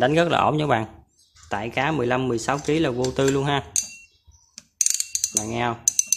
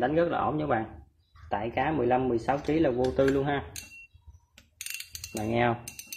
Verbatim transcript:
Đánh rất là ổn nha các bạn. Tại cá mười lăm mười sáu ki lô là vô tư luôn ha. Bạn nghe không?